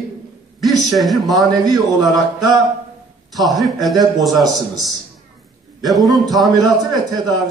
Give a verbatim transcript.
bir şehri manevi olarak da tahrip eder bozarsınız. Ve bunun tamiratı ve tedavisi